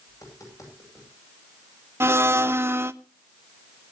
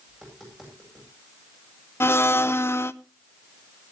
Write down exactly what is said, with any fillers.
(no speech)